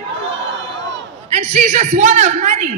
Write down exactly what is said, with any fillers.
And she's just one of many.